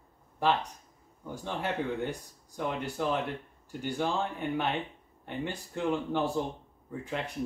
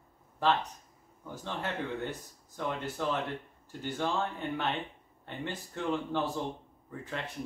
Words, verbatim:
But I was not happy with this, so I decided to design and make a mist coolant nozzle retraction